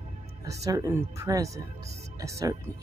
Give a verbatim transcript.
a certain presence, a certain